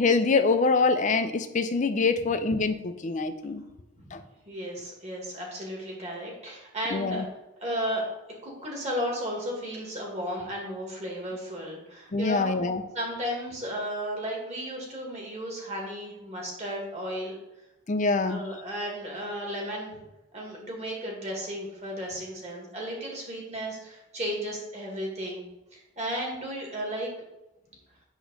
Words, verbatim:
healthier overall, and especially great for Indian cooking, I think. Yes, yes, absolutely correct. And Yeah, uh, cooked salads also feels uh, warm and more flavorful. You yeah, know, yeah, sometimes uh, like we used to ma- use honey, mustard oil, yeah, uh, and uh, lemon um, to make a dressing for dressing sense. A little sweetness changes everything. And do you uh, like?